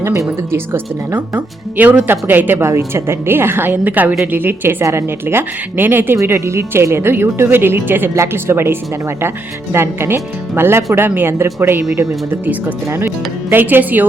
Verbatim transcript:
మీ ముందుకు తీసుకొస్తున్నాను. ఎవరు తప్పుగా అయితే భావించద్దండి, ఎందుకు ఆ వీడియో డిలీట్ చేశారన్నట్లుగా. నేనైతే వీడియో డిలీట్ చేయలేదు, యూట్యూబే డిలీట్ చేసి బ్లాక్ లిస్ట్లో పడేసింది అనమాట. దానికనే మళ్ళీ కూడా మీ అందరికి కూడా ఈ వీడియో మీ ముందుకు తీసుకొస్తున్నాను. దయచేసి